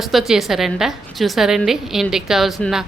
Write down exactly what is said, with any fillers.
తో చేశారంట. చూసారండి ఇంటికి కావాల్సిన